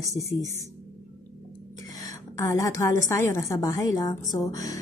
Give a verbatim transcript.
disease. Uh, lahat halos tayo nasa bahay lang. So,